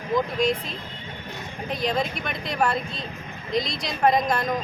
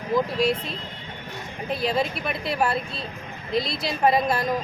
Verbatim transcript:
vote వేసి అంటే ఎవరికి పడితే వారికి రిలీజియన్ పరంగానో